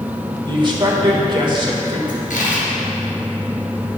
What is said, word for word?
The expected death certificate